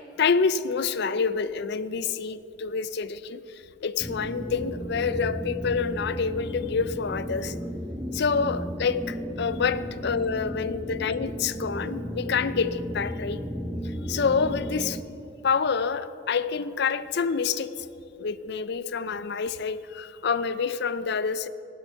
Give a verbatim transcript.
Time is most valuable when we see today's generation. It's one thing where uh, people are not able to give for others. So, like, uh, but uh, when the time is gone, we can't get it back, right? So, with this power, I can correct some mistakes with maybe from my my side or maybe from the other side.